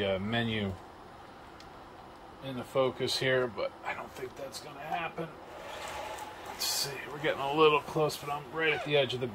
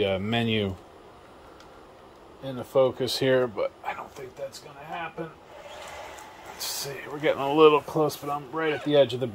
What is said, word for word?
uh, menu into focus here, but I don't think that's going to happen. Let's see, we're getting a little close, but I'm right at the edge of the